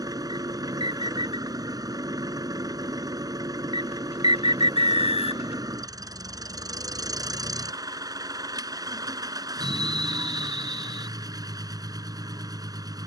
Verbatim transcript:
(no speech)